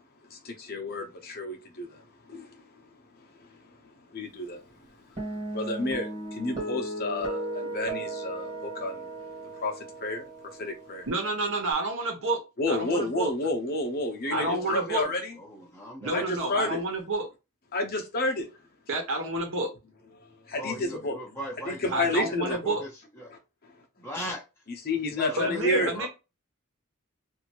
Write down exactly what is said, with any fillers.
stick to your word, but sure, we could do that. We could do that. Brother Amir, can you post uh, Albani's uh, book on the Prophet's prayer, prophetic prayer? No, no, no, no, no. I don't want a book. Whoa, whoa, whoa, whoa, whoa, whoa. You're going to interrupt me already? Oh, no, no, no, no. I don't want a book. I just started. That, I don't want a book. Hadith oh, is a book. Right, right, Hadith right. compilation I don't want a book. book. Yeah. Black. You see, he's not trying to hear it.